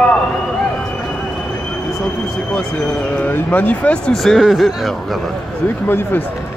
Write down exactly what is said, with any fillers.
Les Santous, c'est quoi? C'est euh, ils manifestent ou c'est... Eh, regarde. C'est eux qui manifestent.